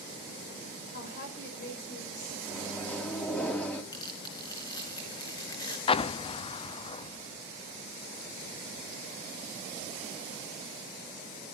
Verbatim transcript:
How happy it makes me to see